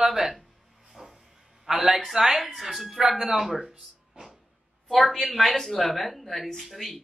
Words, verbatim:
eleven. Unlike sign, so subtract the numbers. fourteen minus eleven, that is three.